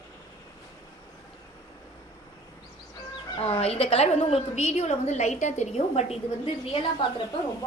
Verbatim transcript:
இந்த கலர் வந்து உங்களுக்கு வீடியோவில் வந்து லைட்டாக தெரியும், பட் இது வந்து ரியலாக பார்க்குறப்ப ரொம்ப